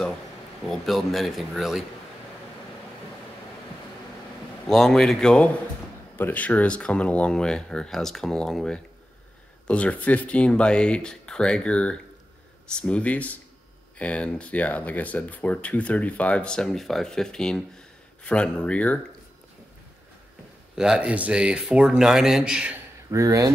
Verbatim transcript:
So, well, building anything really. Long way to go, but it sure is coming a long way, or has come a long way. Those are fifteen by eight Krager smoothies. And yeah, like I said before, two thirty-five, seventy-five, fifteen front and rear. That is a Ford nine inch rear end.